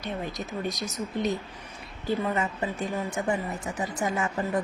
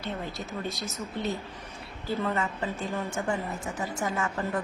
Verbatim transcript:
ठेवायची, थोडीशी सुकली की मग आपण ते लोणचं बनवायचं. तर चला आपण बघ